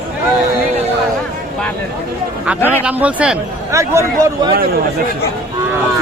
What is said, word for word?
আপনারা দাম বলছেন?